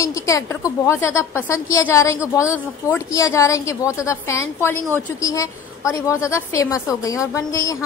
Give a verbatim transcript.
इनके कैरेक्टर को बहुत ज्यादा पसंद किया जा रहा है, इनको बहुत ज्यादा सपोर्ट किया जा रहा है, इनके बहुत ज्यादा फैन फॉलोइंग हो चुकी है और ये बहुत ज्यादा फेमस हो गई और बन गई है